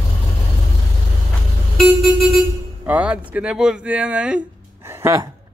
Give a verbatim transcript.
Ó, diz que não é buzina, hein?